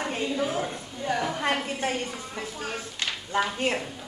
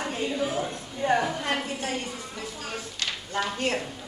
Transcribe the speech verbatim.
Tuhan kita Yesus Kristus lahir